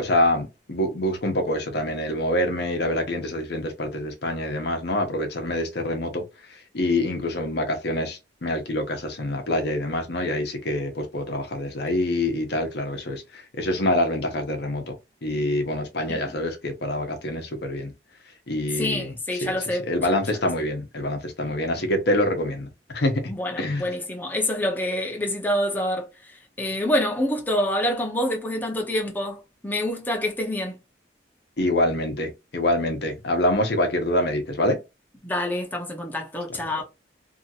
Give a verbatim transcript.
O sea, bu busco un poco eso también, el moverme, ir a ver a clientes a diferentes partes de España y demás, ¿no? Aprovecharme de este remoto y incluso en vacaciones me alquilo casas en la playa y demás, ¿no? Y ahí sí que pues puedo trabajar desde ahí y tal, claro, eso es, eso es una de las ventajas del remoto. Y bueno, España ya sabes que para vacaciones súper bien. Sí, Y sí, ya sí, lo sí, sí, sé, el balance ya está lo muy sé. bien, el balance está muy bien, así que te lo recomiendo. Bueno, buenísimo. Eso es lo que necesitaba saber. Eh, bueno, un gusto hablar con vos después de tanto tiempo. Me gusta que estés bien. Igualmente, igualmente. Hablamos y cualquier duda me dices, ¿vale? Dale, estamos en contacto. Vale. Chao.